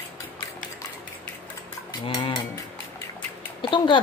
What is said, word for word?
Yan. Itong gabi